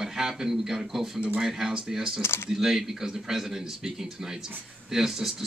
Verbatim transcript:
What happened, we got a call from the White House. They asked us to delay because the president is speaking tonight. They asked us to